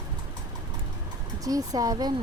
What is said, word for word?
G seven